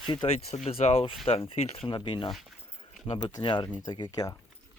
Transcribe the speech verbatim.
Ci to idź sobie załóż ten filtr na bina na betoniarni, tak jak ja.